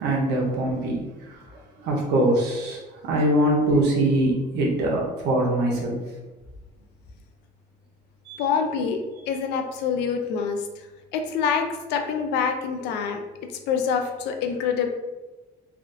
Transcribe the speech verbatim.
and uh, Pompey. Of course, I want to see it uh, for myself. Pompeii is an absolute must. It's like stepping back in time. It's preserved so incredible,